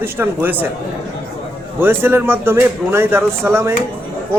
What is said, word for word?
প্রতিষ্ঠান বয়েসেল বয়েসেলের মাধ্যমে ব্রুনাই দারুস সালামে